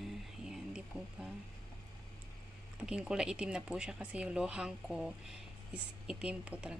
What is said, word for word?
Ayan, di po ba? Maging kulay itim na po siya kasi yung lohang ko is itim po talaga.